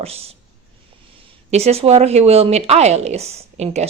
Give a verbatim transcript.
This is where he will meet Aelis in case